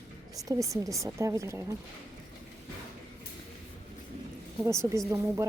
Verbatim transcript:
сто вісімдесят дев'ять гривень. Ви собі з дому